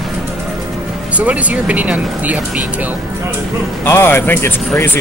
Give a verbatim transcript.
So what is your opinion on the up B kill? Oh, I think it's crazy